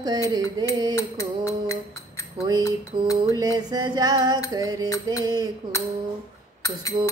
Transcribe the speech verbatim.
कर देखो, कोई फूल सजा कर देखो, खुशबू